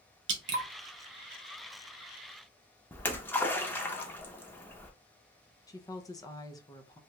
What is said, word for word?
She felt his eyes were upon